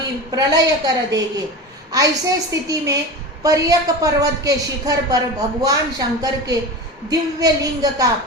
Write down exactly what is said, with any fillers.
प्रलय कर देंगे। ऐसे स्थिति में पर्यक पर्वत के शिखर पर भगवान शंकर के दिव्य लिंग का